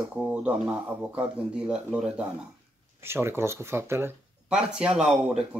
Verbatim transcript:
cu doamna avocat Gândilă Loredana. Și-au recunoscut faptele? Parțial au recunoscut.